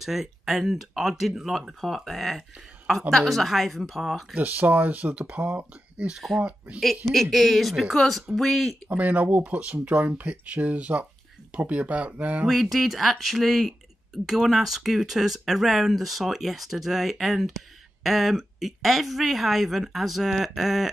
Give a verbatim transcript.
and I didn't like the park there. I, I that mean, was a Haven Park. The size of the park is quite it, huge. It is, because it? we... I mean, I will put some drone pictures up probably about now. We did actually go on our scooters around the site yesterday, and um, every Haven has a, a